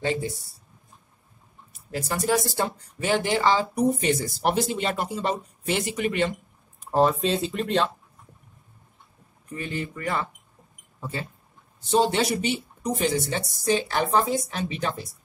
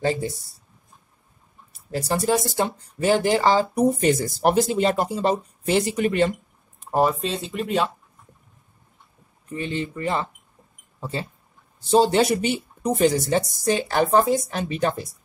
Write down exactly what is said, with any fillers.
like this. Let's consider a system where there are two phases. Obviously, we are talking about phase equilibrium or phase equilibria. Equilibria. Okay. So there should be two phases. Let's say alpha phase and beta phase.